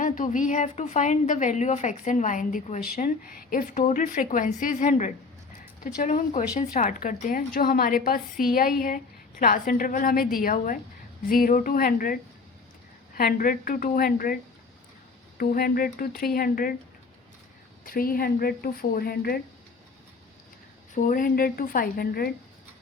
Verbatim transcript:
तो we have to find the value of x and Y in the question if total frequency is hundred. तो चलो हम question start करते हैं। जो हमारे पास सी आई है, क्लास इंटरवल हमें दिया हुआ है zero two hundred, hundred to two hundred, two hundred to three hundred, three hundred to four hundred, four hundred to five hundred,